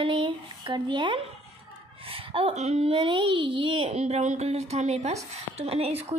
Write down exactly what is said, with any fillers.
मैंने कर दिया है। अब मैंने ये ब्राउन कलर था मेरे पास, तो मैंने इसको